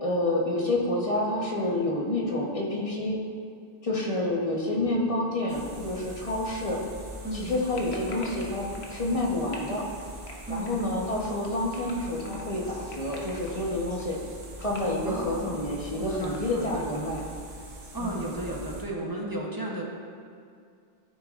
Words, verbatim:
呃，有些国家它是有那种 A P P，就是有些面包店或者是超市，其实它有些东西它是卖不完的。然后呢，到时候当天的时候它会打折，就是所有的东西装在一个盒子里面，是一个很低的价格卖。嗯，有的有的，对，我们有这样的